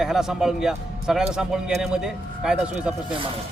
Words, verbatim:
ह्याला सांभाळून घ्या, सगळ्याला सांभाळून घेण्यामध्ये कायदा सुव्यवस्था प्रश्न निर्माण होतो.